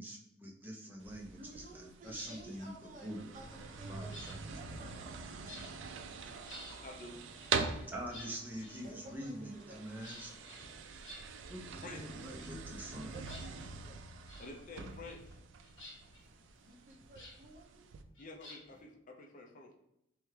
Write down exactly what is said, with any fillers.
with different languages. That that's something you could Google. Obviously, if he was reading it, dumbass. Like, what the fuck? Yeah, I think, I think, I think